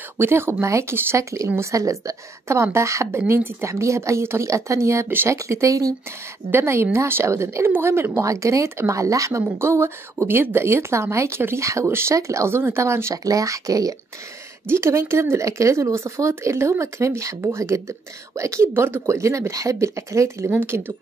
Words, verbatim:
وتاخد معاكي الشكل المثلث ده. طبعا بقى حابه ان انت تعمليها باي طريقه تانية بشكل تاني، ده ما يمنعش ابدا. المهم المعجنات مع اللحمه من جوه وبيبدا يطلع معاكي الريحه والشكل، اظن طبعا شكلها حكايه. دي كمان كده من الاكلات والوصفات اللي هما كمان بيحبوها جدا، واكيد برضو كلنا بنحب الاكلات اللي ممكن تكون